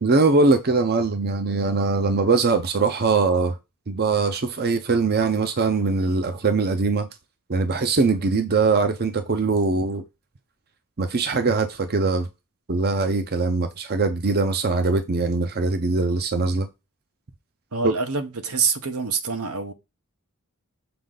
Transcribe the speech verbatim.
زي ما بقول لك كده يا معلم، يعني انا لما بزهق بصراحة بشوف اي فيلم، يعني مثلا من الافلام القديمة. يعني بحس ان الجديد ده، عارف انت، كله مفيش حاجة هادفة كده، كلها اي كلام، مفيش حاجة جديدة مثلا عجبتني يعني من الحاجات الجديدة اللي لسه نازلة. هو الأغلب بتحسه كده مصطنع أو